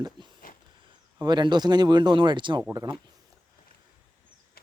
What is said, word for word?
അപ്പോൾ രണ്ട് ദിവസം കഴിഞ്ഞ് വീണ്ടും ഒന്നുകൂടെ അടിച്ച് കൊടുക്കണം.